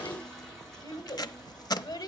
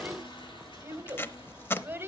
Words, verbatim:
Here we go. Ready?